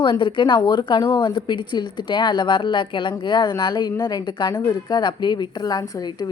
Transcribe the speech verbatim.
வந்திருக்கு. நான் ஒரு கணுவை வந்து பிடிச்சு இழுத்துட்டேன், அதில் வரல கிழங்கு. அதனால் இன்னும் ரெண்டு கணுவு இருக்குது, அதை அப்படியே விட்டுறலான்னு சொல்லிட்டு